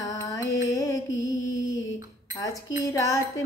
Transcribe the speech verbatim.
आएगी। आज की रात